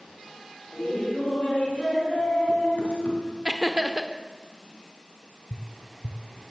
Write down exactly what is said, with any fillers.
(no speech)